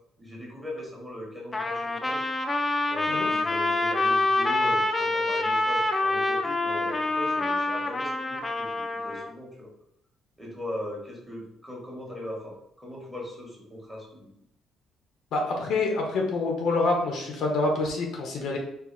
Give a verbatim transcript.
J'ai découvert récemment le canon principal. Heu, c'est bon, si j'avais jamais regardé de vidéo, heu, je pourrais t'en parler mille fois parce que c'est un autre topic, mais en en tout cas, j'ai j'ai adoré cette musique et je l'écouterai souvent, tu vois? Et toi, heu, qu'est-ce que co comment tu arrives à enfin, comment tu vois ce ce contraste du coup? Bah, après après pour pour le rap, moi je suis fan de rap aussi quand c'est bien